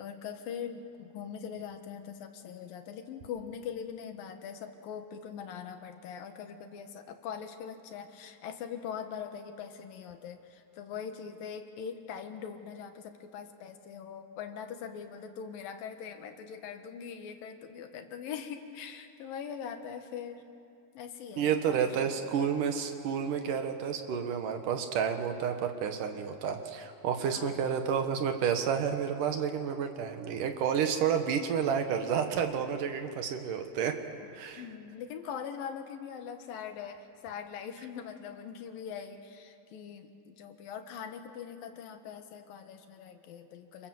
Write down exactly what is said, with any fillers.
और कब फिर घूमने चले जाते हैं तो सब सही हो जाता है। लेकिन घूमने के लिए भी नहीं बात है, सबको बिल्कुल मनाना पड़ता है। और कभी कभी ऐसा, अब कॉलेज के बच्चे हैं, ऐसा भी बहुत बार होता है कि पैसे नहीं होते, तो वही चीज़ है, एक एक टाइम ढूंढना जहाँ पे सबके पास पैसे हो। वरना तो सब ये बोलते तू मेरा कर दे, मैं तुझे कर दूंगी, ये कर दूंगी, वो कर दूंगी तो वही हो जाता है फिर, ऐसी है। ये तो रहता है स्कूल में। स्कूल में क्या रहता है, स्कूल में हमारे पास टाइम होता है पर पैसा नहीं होता। ऑफिस में क्या रहता है, ऑफिस में पैसा है मेरे पास लेकिन मेरे पास टाइम नहीं है। कॉलेज थोड़ा बीच में लाया कर जाता है, दोनों जगह के फंसे हुए होते हैं। हम्म, लेकिन कॉलेज वालों की भी अलग सैड है, सैड लाइफ है मतलब उनकी भी है कि जो भी। और खाने के पीने का तो यहाँ पे ऐसा है कॉलेज में रह के बिल्कुल